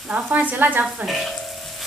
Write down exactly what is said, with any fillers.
然后放一些辣椒粉。